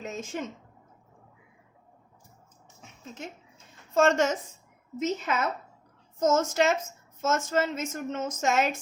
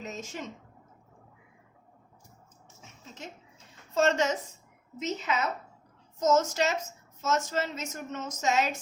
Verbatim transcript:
population. Okay. For this, we have four steps. First one, we should know sites,